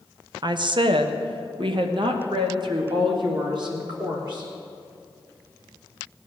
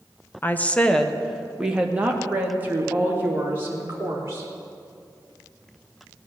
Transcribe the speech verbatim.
I said we had not read through all yours in course.